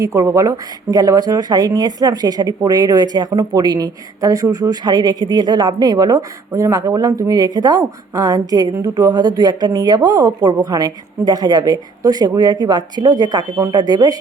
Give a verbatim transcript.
কী করবো বলো, গেল বছরও শাড়ি নিয়ে এসেছিলাম, সেই শাড়ি পরেই রয়েছে, এখনও পরিনি, তাহলে শুধু শুধু শাড়ি রেখে দিয়ে তো লাভ নেই বলো। ওই জন্য মাকে বললাম তুমি রেখে দাও, যে দুটো হয়তো দুই একটা নিয়ে যাবো ও পরবোখানে দেখা যাবে। তো সেগুলি আর কি বাচ্ছিল যে কাকে কোনটা দেবে।